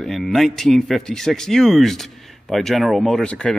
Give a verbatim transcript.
in nineteen fifty-six, used by General Motors. It created